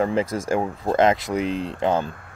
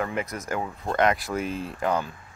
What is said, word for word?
Our mixes, we're actually um,